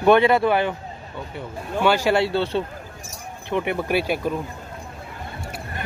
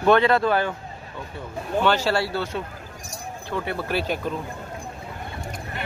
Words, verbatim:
गोजरा तो आयो ओके माशाल्लाह जी दोस्तों छोटे बकरे चेक करो।